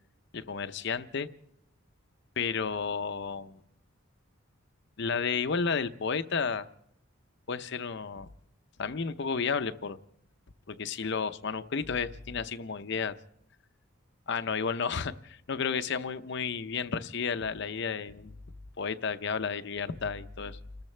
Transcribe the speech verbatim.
y el comerciante, pero la de igual la del poeta puede ser uh, también un poco viable por, porque si los manuscritos estos tienen así como ideas. Ah, no, igual no. No creo que sea muy, muy bien recibida la, la idea de un poeta que habla de libertad y todo eso.